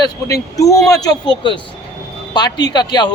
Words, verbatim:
is putting too much of focus. Party का क्या